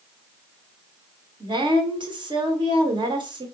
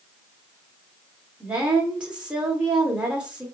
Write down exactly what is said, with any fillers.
Then to Sylvia let us sing.